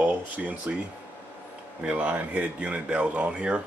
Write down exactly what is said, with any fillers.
C N C, the line head unit that was on here.